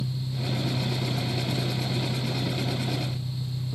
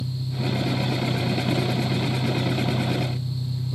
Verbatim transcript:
(no speech)